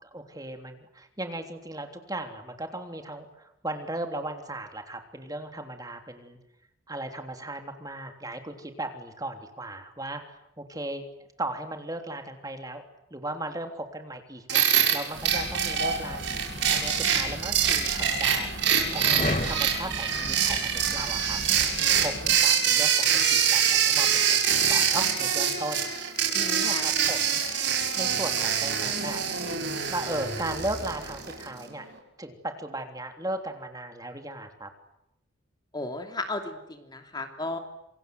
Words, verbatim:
ก็โอเค มัน ยังไงจริง ๆ แล้วทุกอย่างอะมันก็ต้องมีทั้งวันเริ่มและวันจากแหละครับ เป็นเรื่องธรรมดา เป็นอะไรธรรมชาติมาก ๆ อยากให้คุณคิดแบบนี้ก่อนดีกว่าว่า โอเค ต่อให้มันเลิกรากันไปแล้ว หรือว่ามาเริ่มคบกันใหม่อีกเนี่ย แล้วมันก็ยังต้องมีเลิกราอีก อันเนี้ยสุดท้ายแล้วมันก็คือธรรมดาของ ธรรมชาติของชีวิตของมนุษย์เราอะครับ มีภพมีชาติเป็นเรื่องปกติแหละ แต่ต้องมองเป็นเรื่องที่สองเนาะในเบื้องต้น ทีนี้อะครับผม ในส่วนของตรงนั้นน่ะ มา เอ่อ การเลิกราครั้งสุดท้ายเนี่ย ถึงปัจจุบันเนี้ย เลิกกันมานานแล้วหรือยังอะครับ? โอ้ ถ้าเอาจริง ๆ นะคะ ก็